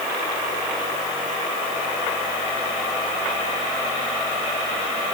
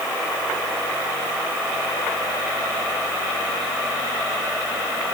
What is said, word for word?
(no speech)